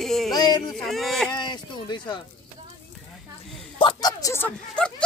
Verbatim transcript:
ल हेर्नुस् हाम्रो यहाँ यस्तो हुँदैछ।